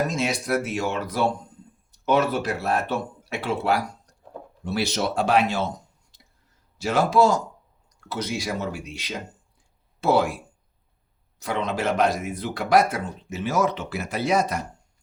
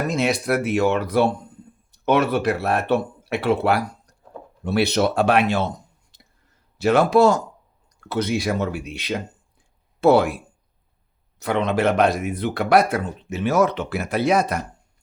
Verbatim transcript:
minestra di orzo, orzo perlato, eccolo qua, l'ho messo a bagno già da un po', così si ammorbidisce. Poi farò una bella base di zucca butternut del mio orto appena tagliata,